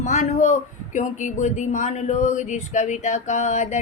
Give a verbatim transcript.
मान हो, क्योंकि बुद्धिमान लोग जिस कविता का आदर